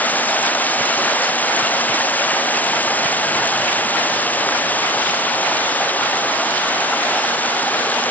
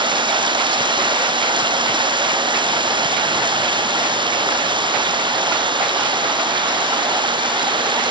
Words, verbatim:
(no speech)